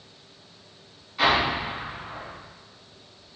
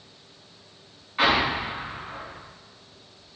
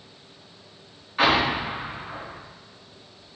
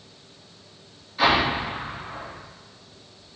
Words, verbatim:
(no speech)